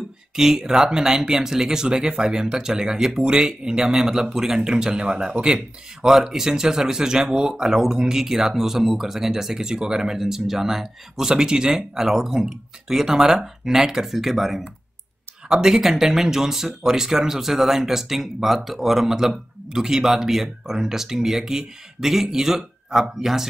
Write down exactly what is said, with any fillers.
कि रात में नाइन पी एम से लेके सुबह के फाइव ए एम तक चलेगा। ये पूरे इंडिया में मतलब पूरी कंट्री में चलने वाला है। ओके, और इसेंशियल सर्विसेज जो है वो अलाउड होंगी कि रात में वो सब मूव कर सकें, जैसे किसी को अगर इमरजेंसी में जाना है वो सभी चीजें अलाउड होंगी। तो ये था हमारा नाइट कर्फ्यू के बारे में। अब देखिए कंटेनमेंट जोन्स, और इसके बारे में सबसे ज्यादा इंटरेस्टिंग बात और मतलब दुखी बात भी है और इंटरेस्टिंग भी है कि देखिए ये जो आप यहाँ से